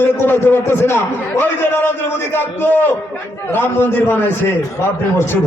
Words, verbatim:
রাম মন্দির বানাইছে বাবরি মসজিদ